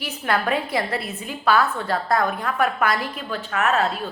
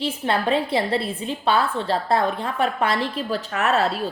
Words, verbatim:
कि इस मेम्ब्रेन के अंदर इजीली पास हो जाता है और यहाँ पर पानी की बौछार आ रही होती है।